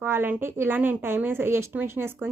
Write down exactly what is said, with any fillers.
చేసుకోవాలంటే ఇలా నేను టైం ఎస్టిమేషన్ వేసుకొని